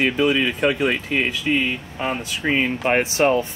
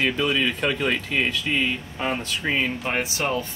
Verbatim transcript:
the ability to calculate T H D on the screen by itself